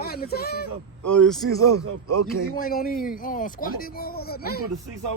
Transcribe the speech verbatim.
the time? Oh, the six oh. Okay. You, you ain't gonna even uh, squat that motherfucker. I'm gonna put the six oh.